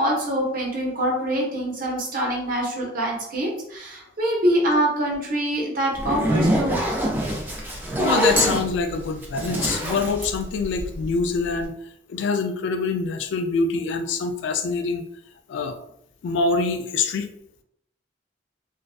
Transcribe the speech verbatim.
also open to incorporating some stunning natural landscapes. Maybe a country that offers both. Oh, that sounds like a good balance. What about something like New Zealand? It has incredibly natural beauty and some fascinating uh, Maori history.